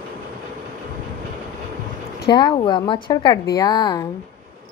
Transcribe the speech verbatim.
क्या हुआ, मच्छर काट दिया?